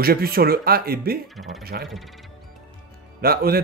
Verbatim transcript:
J'appuie sur le A et B. J'ai rien compris. Là, honnêtement.